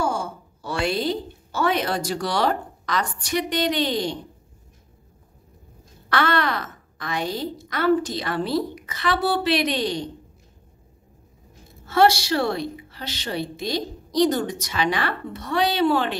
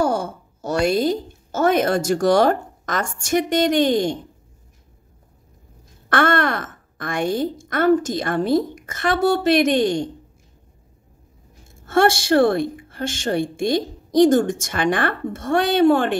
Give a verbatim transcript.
ওই ওই অজগর আসছে তেরে। আ আই আমটি আমি খাবো পেরে। হর্ষই হর্ষইতে ইঁদুর ছানা ভয়ে মরে।